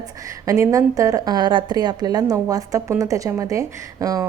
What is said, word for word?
आणि नंतर रात्री आपल्याला नऊ वाजता पुन्हा त्याच्यामध्ये